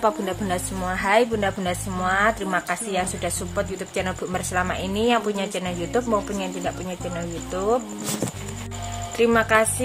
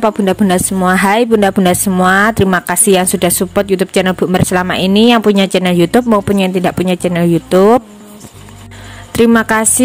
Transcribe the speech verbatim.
Bunda-bunda semua, hai bunda-bunda semua, terima kasih yang sudah support YouTube channel Bu Mer selama ini, yang punya channel YouTube maupun yang tidak punya channel YouTube. Terima kasih.